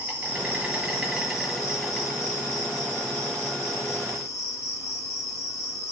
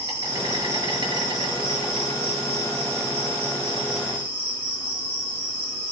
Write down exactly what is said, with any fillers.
(no speech)